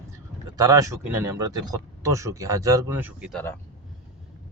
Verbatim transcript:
তারা সুখী না, আমরা তো কত সুখী, হাজার গুণে সুখী তারা।